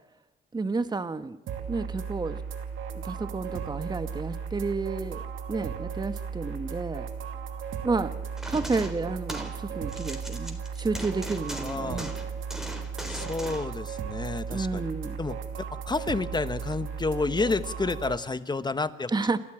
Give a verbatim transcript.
で、皆さん、ね、結構パソコンとか開いてやってるね、やってらっしゃってるんで、まあカフェでやるのも一つの手ですよね。集中できるのあで、そうですね、確かに。うん、でもやっぱカフェみたいな環境を家で作れたら最強だなってやっぱ